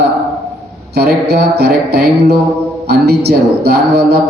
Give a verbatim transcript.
కరెక్ట్గా కరెక్ట్ టైంలో అందించారు. దానివల్ల